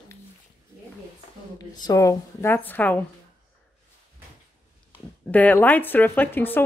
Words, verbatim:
So that's how the lights are reflecting so